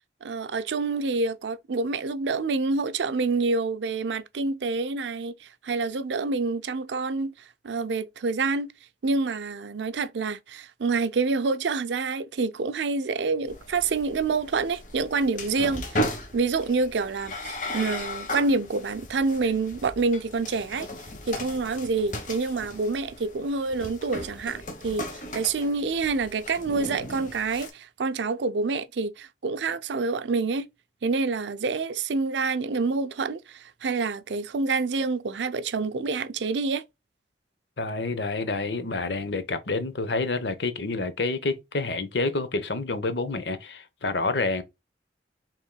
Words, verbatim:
Ờ, ở chung thì, ờ, có bố mẹ giúp đỡ mình, hỗ trợ mình nhiều về mặt kinh tế này, hay là giúp đỡ mình chăm con, ờ, về thời gian. Nhưng mà nói thật là ngoài cái việc hỗ trợ ra ấy, thì cũng hay dễ những phát sinh những cái mâu thuẫn ấy, những quan điểm riêng. Ví dụ như, kiểu là, ờ, quan điểm của bản thân mình bọn mình thì còn trẻ ấy, thì không nói làm gì, thế nhưng mà bố mẹ thì cũng hơi lớn tuổi chẳng hạn, thì cái suy nghĩ hay là cái cách nuôi dạy con cái, con cháu của bố mẹ thì cũng khác so với bọn mình ấy. Thế nên là dễ sinh ra những cái mâu thuẫn, hay là cái không gian riêng của hai vợ chồng cũng bị hạn chế đi ấy. Đấy, đấy, đấy, bà đang đề cập đến tôi thấy đó là cái kiểu như là cái cái cái hạn chế của việc sống chung với bố mẹ và rõ ràng